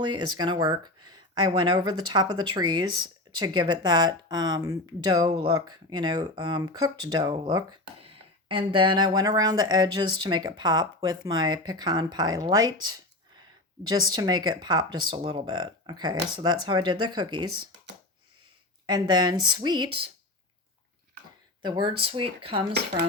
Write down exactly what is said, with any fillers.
is going to work. I went over the top of the trees to give it that um, dough look, you know, um, cooked dough look. And then I went around the edges to make it pop with my Pecan Pie Light, just to make it pop just a little bit. Okay, so that's how I did the cookies. And then sweet, the word sweet comes from